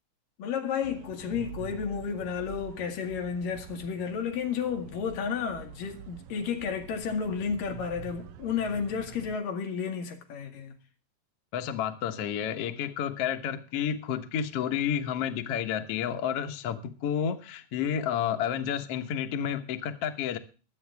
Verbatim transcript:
मतलब भाई कुछ भी कोई भी मूवी बना लो, कैसे भी एवेंजर्स कुछ भी कर लो, लेकिन जो वो था ना, जिस एक एक कैरेक्टर से हम लोग लिंक कर पा रहे थे, उन एवेंजर्स की जगह कभी ले नहीं सकता है ये। वैसे बात तो सही है, एक एक कैरेक्टर की खुद की स्टोरी हमें दिखाई जाती है और सबको ये एवेंजर्स इन्फिनिटी में इकट्ठा किया